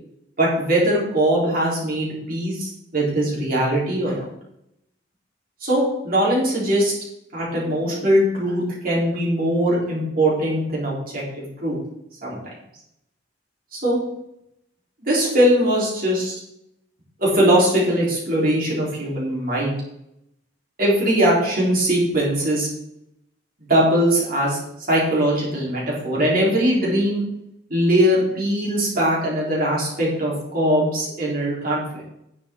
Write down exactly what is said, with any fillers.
but whether Cobb has made peace with his reality or not. So, Nolan suggests that emotional truth can be more important than objective truth sometimes. So, this film was just a philosophical exploration of human mind. Every action sequences doubles as psychological metaphor, and every dream layer peels back another aspect of Cobb's inner conflict.